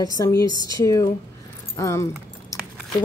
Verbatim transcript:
I'm used to um,